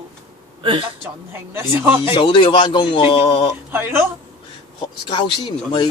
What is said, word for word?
得盡興咧，二嫂都要翻工喎。係咯，教師唔係。